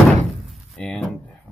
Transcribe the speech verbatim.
and